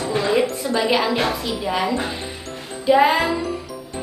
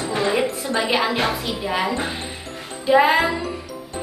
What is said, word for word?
kulit sebagai antioksidan dan